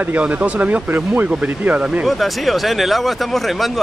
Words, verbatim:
Donde todos son amigos, pero es muy competitiva también. Puta, sí, o sea, en el agua estamos remando